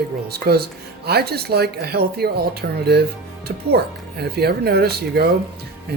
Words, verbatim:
egg rolls, because I just like a healthier alternative to pork. And if you ever notice, you go and